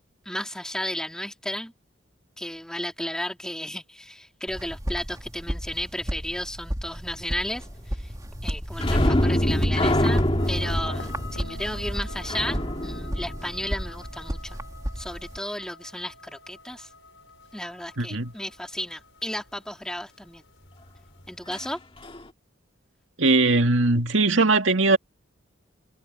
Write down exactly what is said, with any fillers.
más allá de la nuestra, que vale aclarar que creo que los platos que te mencioné preferidos son todos nacionales, eh, como los alfajores y la milanesa, pero si me tengo que ir más allá, la española me gusta mucho, sobre todo lo que son las croquetas, la verdad es que Ujú. me fascina, y las papas bravas también. ¿En tu caso? Eh, sí, yo no he tenido